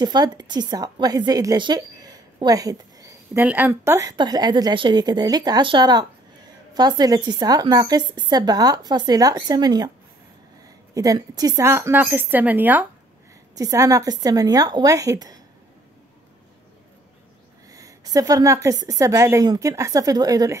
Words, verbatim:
صفر تسعة. واحد زائد لا شيء واحد. إذا الآن الطرح طرح الأعداد العشرية كذلك. عشرة فاصلة تسعة ناقص سبعة فاصلة ثمانية. إذا تسعة ناقص ثمانية، تسعة ناقص ثمانية واحد. صفر ناقص سبعة لا يمكن. أحتفظ وأعيد الإحسان.